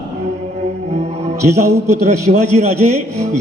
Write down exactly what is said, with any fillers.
जिजाऊ पुत्र शिवाजीराजे